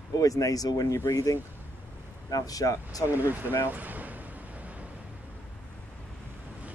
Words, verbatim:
Always nasal when you're breathing. Mouth shut, tongue on the roof of the mouth.